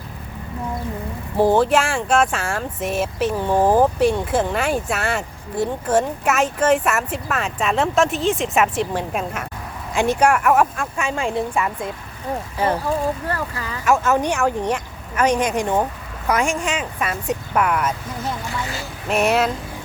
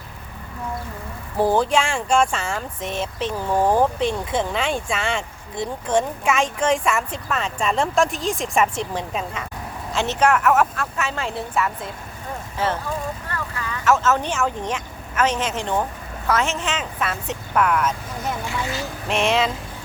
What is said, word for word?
หมูหมูย่างก็สามสิบปิ้งหมูปิ้งเครื่องในจ้ากึ๋นเกินไก่เกยสามสิบบาทจ้าเริ่มต้นที่ยี่สิบ สามสิบเหมือนกันค่ะอันนี้ก็เอาเอาเอาไก่ใหม่หนึ่งสามสิบเออเอาเอาเพื่อเอาขาเอาเอานี่เอาอย่างเงี้ยเอาแห้งๆให้หนูขอแห้งๆสามสิบบาทแห้งๆเอาไหมแมน